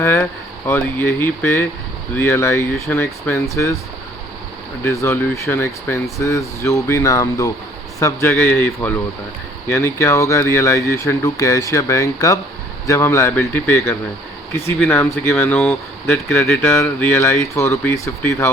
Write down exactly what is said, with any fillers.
है और यहीं पे रियलाइजेशन एक्सपेंसेस, डिसोल्यूशन एक्सपेंसेस, जो भी नाम दो, सब जगह यही फॉलो होता है। यानी क्या होगा, रियलाइजेशन टू कैश या बैंक कब, जब हम लायबिलिटी पे कर रहे हैं, किसी भी नाम से गिवन हो, that creditor realise for rupees fifty thousand